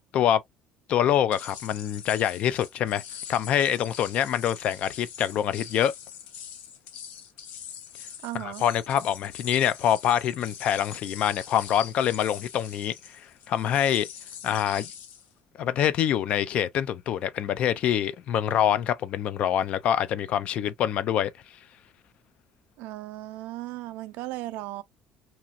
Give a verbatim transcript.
ตัวตัวโลกอะครับมันจะใหญ่ที่สุดใช่ไหมทำให้ไอ้ตรงส่วนเนี้ยมันโดนแสงอาทิตย์จากดวงอาทิตย์เยอะอ่าพออ่าฮะนึกภาพออกไหมทีนี้เนี่ยพอพระอาทิตย์มันแผ่รังสีมาเนี่ยความร้อนมันก็เลยมาลงที่ตรงนี้ทำให้อ่าประเทศที่อยู่ในเขตเส้นศูนย์สูตรเนี่ยเป็นประเทศที่เมืองร้อนครับผมเป็นเมืองร้อนแล้วก็อาจจะมีความชื้นปนมาด้วยอ่ามันก็เลยร้อน